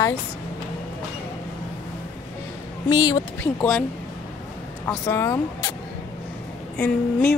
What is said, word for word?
Guys, me with the pink one, awesome, and me